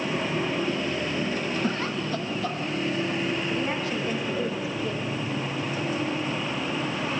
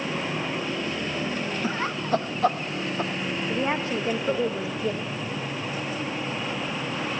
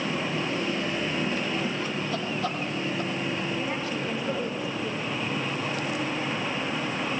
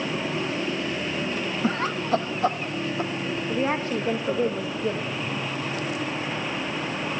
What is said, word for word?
Reaction can produce.